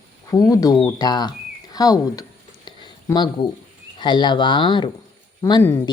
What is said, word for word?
ಹೂದೋಟ ಹೌದು. ಮಗು ಹಲವಾರು ಮಂದಿ.